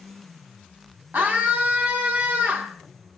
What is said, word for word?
(no speech)